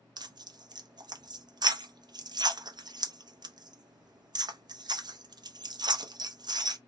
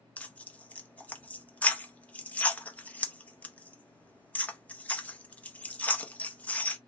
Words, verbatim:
(no speech)